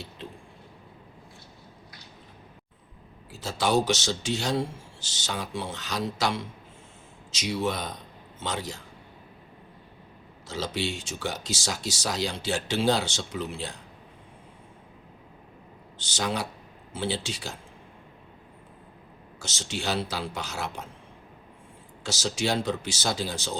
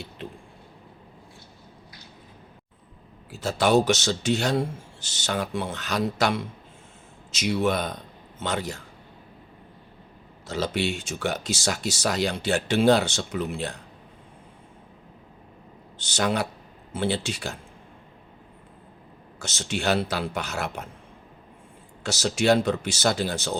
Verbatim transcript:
itu. Kita tahu kesedihan sangat menghantam jiwa Maria. Terlebih juga kisah-kisah yang dia dengar sebelumnya sangat menyedihkan. Kesedihan tanpa harapan. Kesedihan berpisah dengan seorang